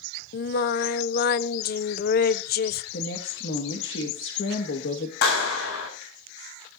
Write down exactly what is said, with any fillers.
My London Bridge is... The next moment, she had scrambled over...